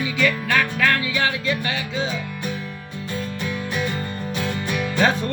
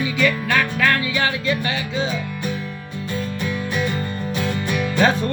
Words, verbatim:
You get knocked down, you gotta get back up. That's the way